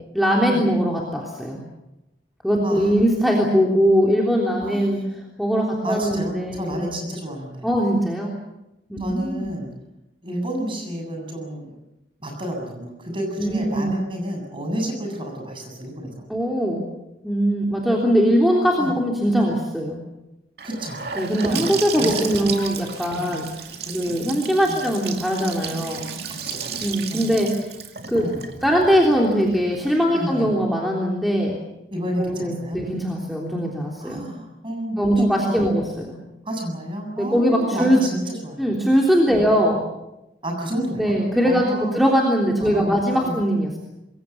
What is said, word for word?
라멘 먹으러 갔다 왔어요. 그것도 와. 인스타에서 보고 일본 라멘 먹으러 갔다 아 진짜요? 저 왔는데 라멘 진짜 좋아하는데. 어 진짜요? 음. 저는 일본 음식은 좀 맞더라고요. 근데 그중에 음. 라멘은 어느 집을 들어가도 맛있었어요, 일본에서. 오. 음 맞아요. 근데 일본 가서 먹으면 진짜 맛있어요. 그쵸. 네 근데 한국에서 먹으면 약간 그 현지 맛이랑은 좀 다르잖아요. 음 근데 그 다른 데에서는 되게 실망했던 경우가 음. 많았는데 이번에는 어 네 네 괜찮았어요? 괜찮았어요. 엄청 괜찮았어요. 음 엄청 맛있게 저도 먹었어요. 아 정말요? 네 거기 막 어 줄 라멘 진짜 음 좋아해요. 줄 선대요. 아 그 네 정도예요? 그래 가지고 어. 들어갔는데 저희가 마지막 손님이었어요.